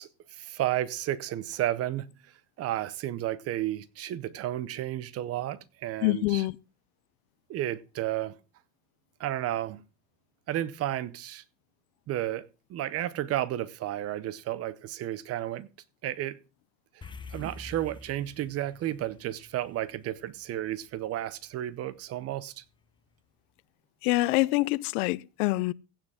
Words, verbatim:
five, six, and seven, uh, seems like they ch- the tone changed a lot, and Mhm. it uh, I don't know. I didn't find the like after Goblet of Fire. I just felt like the series kind of went it. it I'm not sure what changed exactly, but it just felt like a different series for the last three books almost. Yeah, I think it's like um